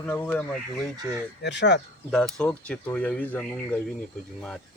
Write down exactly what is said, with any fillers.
نو وایم چې وایي چې ارشاد دا څوک چې تویوي زمونږ وینې په جومات